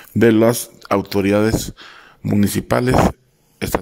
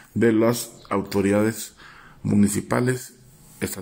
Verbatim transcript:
de las autoridades municipales,